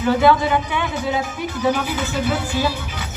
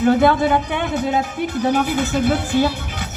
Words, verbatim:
L'odeur de la terre et de la pluie qui donne envie de se blottir.